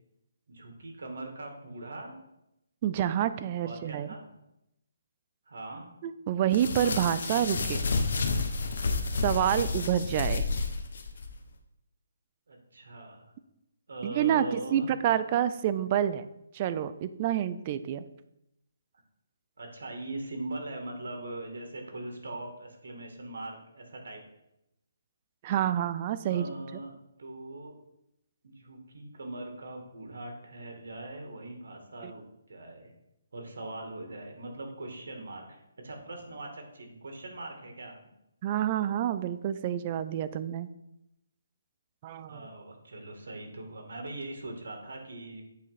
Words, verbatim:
झुकी कमर का बूढ़ा जहाँ ठहर और क्या जाए था? हाँ। वहीं पर भाषा रुके, सवाल उभर जाए। अच्छा। ये ना किसी प्रकार का सिंबल है। चलो इतना हिंट दे दिया। अच्छा, ये सिंबल है, मतलब जैसे फुल स्टॉप, एक्सक्लेमेशन मार्क, ऐसा टाइप। हाँ हाँ हाँ, सही जवाब। तो झुकी कमर का बूढ़ा ठहर जाए, वही भाषा रुक जाए और सवाल हो जाए, मतलब क्वेश्चन मार्क। अच्छा, प्रश्नवाचक चिन्ह, क्वेश्चन मार्क है क्या? हाँ हाँ हाँ, बिल्कुल सही जवाब दिया तुमने। हाँ। चलो सही, तो मैं भी यही सोच रहा था कि